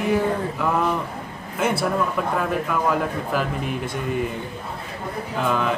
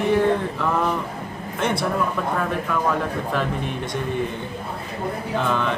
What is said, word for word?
Year, uh, ayun, sana makapag-travel pa ako a lot with family kasi uh,